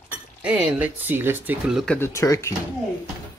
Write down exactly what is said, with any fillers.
And let's see, let's take a look at the turkey.